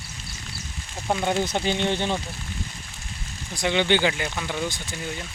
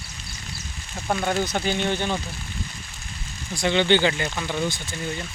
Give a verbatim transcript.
पंधरा दिवसात हे नियोजन होतं, सगळं बिघडलं आहे पंधरा दिवसाचं नियोजन.